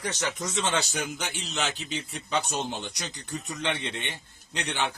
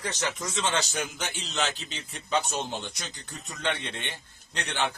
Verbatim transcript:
Arkadaşlar turizm araçlarında illaki bir tip box olmalı. Çünkü kültürler gereği nedir arkadaşlar?